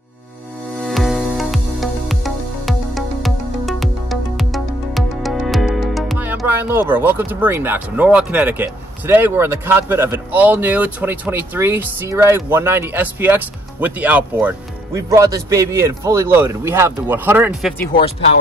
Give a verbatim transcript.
Brian Lober. Welcome to MarineMax from Norwalk, Connecticut. Today we're in the cockpit of an all-new twenty twenty-three Sea Ray one ninety S P X with the outboard. We brought this baby in fully loaded. We have the one hundred fifty horsepower